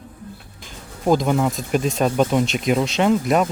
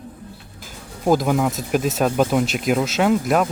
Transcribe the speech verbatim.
По дванадцять п'ятдесят батончики Рошен для